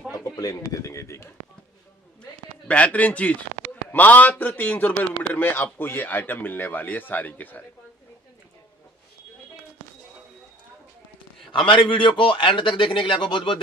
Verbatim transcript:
आपको प्लेन भी दे देंगे। देखिए बेहतरीन चीज, मात्र तीन सौ रुपए मीटर में आपको ये आइटम मिलने वाली है सारी के सारे। हमारी वीडियो को एंड तक देखने के लिए आपको बहुत बहुत